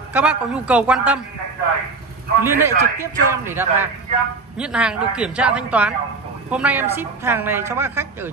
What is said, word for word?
Các bác có nhu cầu quan tâm liên hệ trực tiếp cho em để đặt hàng, nhận hàng được kiểm tra thanh toán. Hôm nay em ship hàng này cho bác khách ở